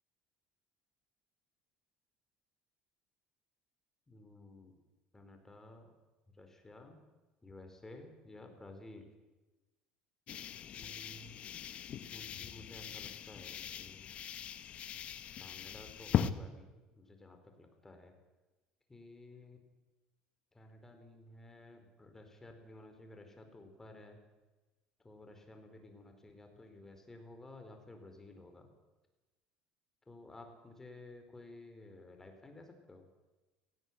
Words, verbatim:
हम्म, Canada, Russia, USA या Brazil. हम्म, क्योंकि मुझे ऐसा लगता है कि कनाडा तो होगा नहीं, मुझे जहाँ तक लगता है कि कनाडा नहीं है। रशिया भी नहीं होना चाहिए, क्योंकि रशिया तो ऊपर है, तो रशिया में भी नहीं होना चाहिए। या तो यूएसए होगा या फिर ब्राज़ील होगा। तो आप मुझे कोई लाइफलाइन दे सकते हो?